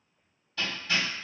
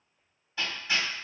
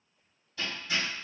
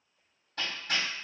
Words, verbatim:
(no speech)